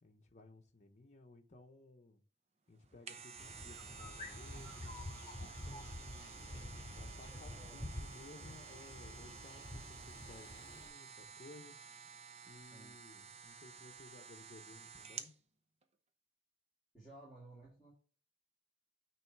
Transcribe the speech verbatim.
A gente vai a um cineminha, ou então a gente pega aqui esses dias de nada mesmo. Então, passar um tempo mesmo, é voltar a assistir pessoalzinho, essa coisa. E não sei se você joga videogame também. Jogo, mas no momento não.